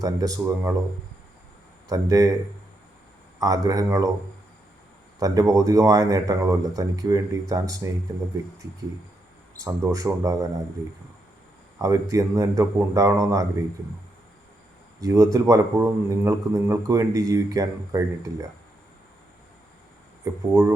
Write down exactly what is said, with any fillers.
തൻ്റെ സുഖങ്ങളോ തൻ്റെ ആഗ്രഹങ്ങളോ തൻ്റെ ഭൗതികമായ നേട്ടങ്ങളോ അല്ല, തനിക്ക് വേണ്ടി താൻ സ്നേഹിക്കുന്ന വ്യക്തിക്ക് സന്തോഷം ഉണ്ടാകാൻ ആഗ്രഹിക്കുന്നു. ആ വ്യക്തി എന്ന് എൻ്റെ ഒപ്പം ഉണ്ടാകണമെന്ന് ആഗ്രഹിക്കുന്നു. ജീവിതത്തിൽ പലപ്പോഴും നിങ്ങൾക്ക് നിങ്ങൾക്ക് വേണ്ടി ജീവിക്കാൻ കഴിഞ്ഞിട്ടില്ല. എപ്പോഴും